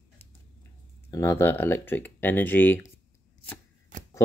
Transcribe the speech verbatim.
Another electric energy.